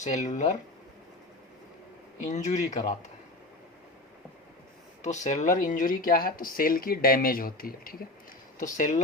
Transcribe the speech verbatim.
Cellular injury कराता है। तो सेलुलर इंजुरी क्या है? तो सेल की डैमेज होती है, ठीक है। तो सेलुलर